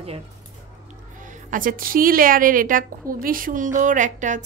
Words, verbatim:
আচ্ছা থ্রি লেয়ারের এটা খুবই সুন্দর একটা